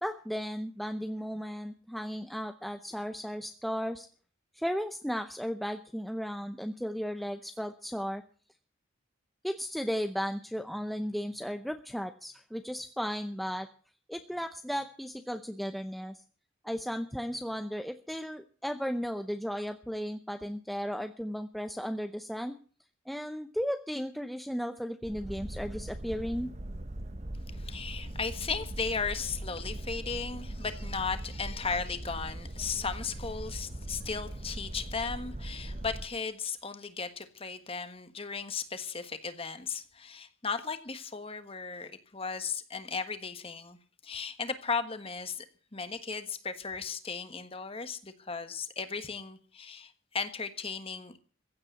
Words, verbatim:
Back then, bonding moment, hanging out at Sarsar stores, sharing snacks or biking around until your legs felt sore. Kids today bond through online games or group chats, which is fine, but it lacks that physical togetherness. I sometimes wonder if they'll ever know the joy of playing patintero or tumbang preso under the sun. And do you think traditional Filipino games are disappearing? I think they are slowly fading, but not entirely gone. Some schools still teach them, but kids only get to play them during specific events. Not like before, where it was an everyday thing. And the problem is, many kids prefer staying indoors because everything entertaining